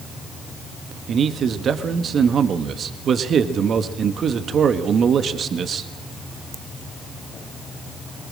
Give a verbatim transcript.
Beneath his deference and humbleness was hid the most inquisitorial maliciousness.